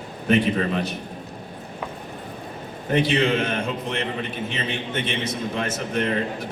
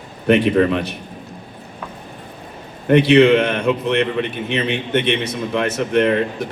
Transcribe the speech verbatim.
Thank you very much. Thank you. Uh, hopefully everybody can hear me. They gave me some advice up there. The